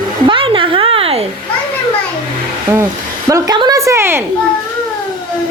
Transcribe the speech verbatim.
By না high. হুম বল কেমন আছেন?